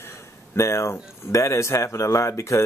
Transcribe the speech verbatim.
Now, that has happened a lot because